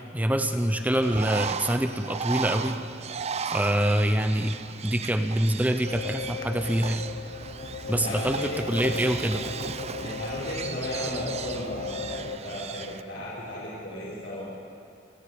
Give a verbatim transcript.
هي بس المشكلة ال- السنة دي بتبقى طويلة قوي. فيعني دي كانت بالنسبة لي، دي كانت أرخم حاجة فيها يعني. بس دخلت انت كلية ايه وكده؟ يعني عاوز ايه ثانوية عامة تدخل على حاجة كده كويسة